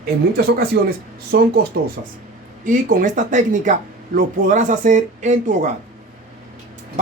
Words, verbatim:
en muchas ocasiones son costosas. Y con esta técnica lo podrás hacer en tu hogar.